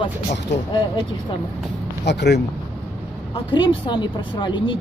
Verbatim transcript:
А кто? Этих самых. А Крым? А Крым сами просрали.